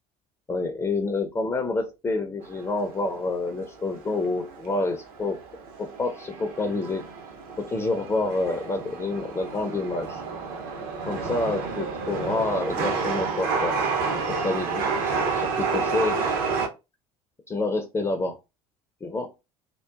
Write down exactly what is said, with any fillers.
Oui, et ne- quand même rester vigilant, voir euh, les choses d'en haut, tu vois, il faut, faut pas se focaliser. Faut toujours voir euh, la, l'im- la grande image. Comme ça, tu trouveras exactement quoi faire. Te focaliser sur quelque chose, tu vas rester là-bas, tu vois.